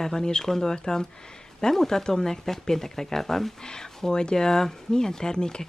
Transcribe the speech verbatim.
van, és gondoltam, bemutatom nektek, péntek reggel van, hogy uh, milyen termékek